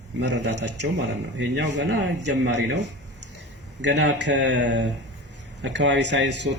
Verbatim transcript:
መረዳታቸው ማለት ነው። ይሄኛው ገና ጀማሪ ነው። ገና ከአካባቢ ሳይንስ